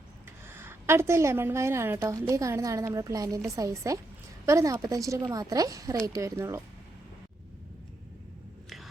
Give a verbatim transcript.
അടുത്ത ലെമൺ വൈനാണ് കേട്ടോ. ഇത് കാണുന്നതാണ് നമ്മുടെ പ്ലാന്റിൻ്റെ സൈസ്. വെറും നാൽപ്പത്തഞ്ച് രൂപ മാത്രമേ റേറ്റ് വരുന്നുള്ളൂ.